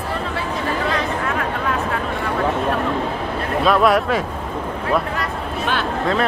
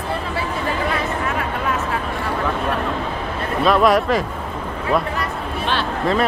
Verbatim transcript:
Enggak, wah, Epe. Wah. Meme.